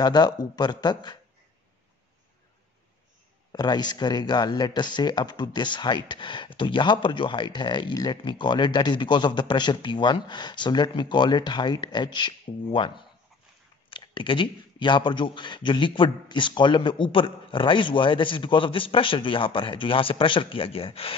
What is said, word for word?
ज़्यादा ऊपर तक राइज करेगा, लेट अस से अप टू दिस हाइट। तो यहां पर जो हाइट है, let me call it, that is because of the pressure P one, so let me call it height H one. ठीक है जी, यहां पर जो जो लिक्विड इस कॉलम में ऊपर राइज हुआ है, this is because of this pressure जो यहां पर है, जो यहां से प्रेशर किया गया है।